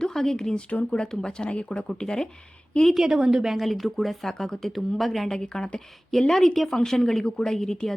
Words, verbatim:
ಇತ್ತು. ಹಾಗೆ green stone ಕೂಡ ತುಂಬ ಚೆನ್ನಾಗಿ ಕೂಡ ಕೊಟ್ಟಿದ್ದಾರೆ. ಈ ರೀತಿಯಾದ ಒಂದು ಬ್ಯಾಂಗಲ್ ಇದ್ರೂ ಕೂಡ ಸಾಕಾಗುತ್ತೆ, ತುಂಬ ಗ್ರ್ಯಾಂಡಾಗಿ ಕಾಣುತ್ತೆ. ಎಲ್ಲ ರೀತಿಯ ಫಂಕ್ಷನ್ಗಳಿಗೂ ಕೂಡ ಈ ರೀತಿಯಾದ